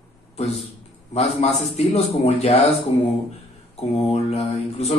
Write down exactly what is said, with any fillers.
pues más, más estilos como el jazz, como, como la, incluso